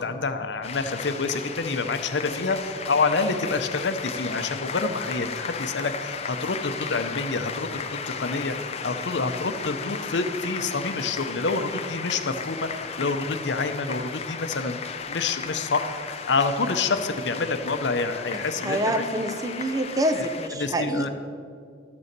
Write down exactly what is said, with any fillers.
عندها عنها خلفية كويسة جدًا، يبقى معاك شهادة فيها أو على الأقل تبقى اشتغلت فيها، عشان مجرد ما هي حد يسألك هترد ردود علمية، هترد ردود تقنية، هترد هترد ردود في في صميم الشغل. لو الردود دي مش مفهومة، لو الردود دي عايمة، لو الردود دي مثلًا مش مش صح، على طول الشخص اللي بيعمل لك مقابلة هي هيحس إن أنت هيعرف إن الCV كاذب مش حقيقي.